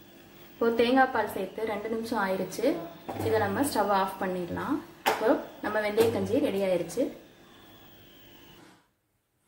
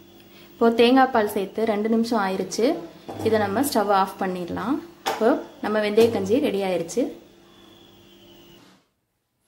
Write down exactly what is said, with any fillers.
இப்போ தேங்காய் பால் சேர்த்து ரெண்டு நிமிஷம் ஆயிருச்சு. இதை நம்ம ஸ்டவ் ஆஃப் பண்ணிடலாம். இப்போ நம்ம வெந்தய கஞ்சி ரெடி ஆயிருச்சு.